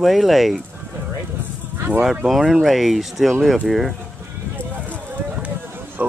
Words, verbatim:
Way Lake. Where I was born and raised, still live here.